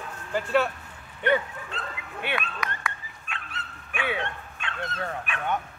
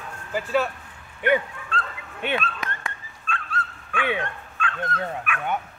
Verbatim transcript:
Fetch it up. Here. Here. Here. Good girl. Drop.